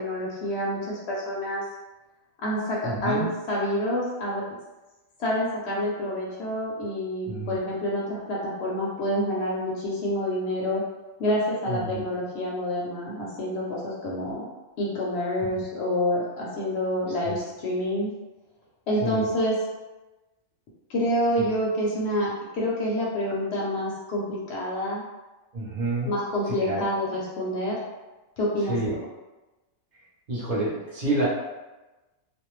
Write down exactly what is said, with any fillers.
tecnología, muchas personas han saca Ujú. han sabido a saben sacarle provecho y, por Mm, ejemplo, en otras plataformas puedes ganar muchísimo dinero gracias a la ujú, tecnología moderna, haciendo cosas como ujú. e-commerce o haciendo live Sí, streaming. sí, Entonces, creo sí, yo que es una creo que es la pregunta más complicada, ujú. más Sí que hay. compleja de responder. ¿Qué opinas tú? Sí. Híjole, sí, la